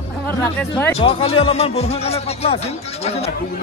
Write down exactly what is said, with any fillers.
আমার রাকেশ ভাই সকালে অলপমান বৰষুণৰ কাৰণে পাতলা আছিল।